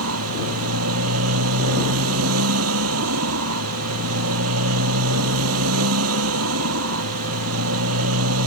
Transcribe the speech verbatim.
(no speech)